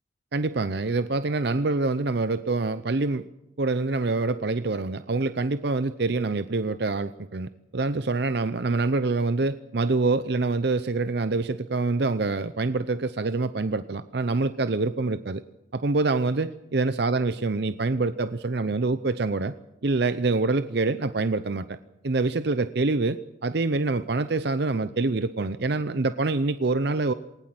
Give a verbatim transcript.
கண்டிப்பாங்க. இத பார்த்தீங்கன்னா, நண்பர்கள் வந்து நம்மளோட தோ பள்ளி கூடருந்து நம்மளோட பழகிட்டு வரவங்க. அவங்களுக்கு கண்டிப்பா வந்து தெரியும் நம்ம எப்படிப்பட்ட ஆட்கள்ன்னு. உதாரணத்துக்கு சொல்லணும்னா, நம்ம நம்ம நண்பர்கள் வந்து மதுவோ, இல்லன்னா வந்து சிகரெட்டுங்க அந்த விஷயத்துக்காக வந்து அவங்க பயன்படுத்துறதுக்கு சகஜமா பயன்படுத்தலாம். ஆனா நம்மளுக்கு அதில விருப்பம் இருக்காது. அப்பம்போது அவங்க வந்து, "இது என்ன சாதாரண விஷயம். நீ பயன்படுத்து" அப்படின்னு சொல்லி நம்மள வந்து ஊக்குவிச்சா கூட, "இல்ல இது உடலுக்கு கேடு. நான் பயன்படுத்த மாட்டேன்." இந்த விஷயத்தில இருக்க தெளிவு, அதே மாரி நம்ம பணத்தை சார்ந்தும் நம்ம தெளிவு இருக்கோணுங்க. ஏன்னா, இந்த பணம் இன்னைக்கு ஒரு நாள்ல